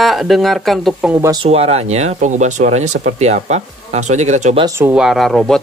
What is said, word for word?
dengarkan untuk pengubah suaranya. Pengubah suaranya seperti apa? Langsung aja kita coba suara robot